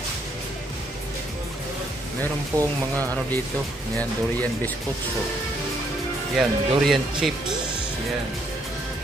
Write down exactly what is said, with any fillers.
Meron pong mga ano dito. Yan, durian biscuits. So, yan, durian chips. Yan.